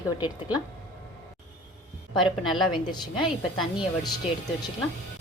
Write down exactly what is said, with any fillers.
விட்டு எடுத்துக்கலாம். பருப்பு நல்லா வெந்துருச்சுங்க. இப்போ தண்ணியை வடிச்சிட்டு எடுத்து வச்சுக்கலாம்.